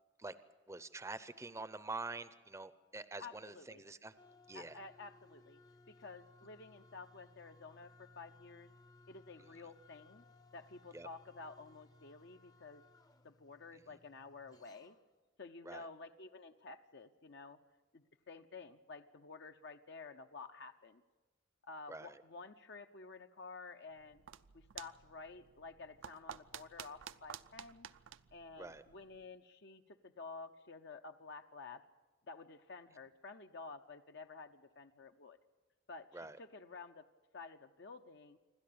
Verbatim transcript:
like was trafficking on the mind, you know, a- as one of the things Absolutely. this guy. A Yeah. a absolutely, because living in Southwest Arizona for five years, it is a Hmm. real thing that people Yep. talk about almost daily because the border is Hmm. like an hour away. So, you Right. know, like, even in Texas, you know, the the same thing, like, the border's right there and a lot happens. Uh, one Right. one trip, we were in a car and we stopped right, like, at a town on the border off of I ten and Right. went in. She took the dog. She has a a black lab that would defend her. It's a friendly dog, but if it ever had to defend her, it would. But she Right. took it around the side of the building,